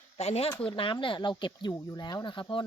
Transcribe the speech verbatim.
แต่อันนี้คือน้ำเนี่ยเราเก็บอยู่อยู่แล้วนะคะเพราะ